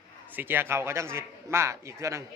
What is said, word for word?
สีแจเขาก็จังสิมาอีกเทื่อนึง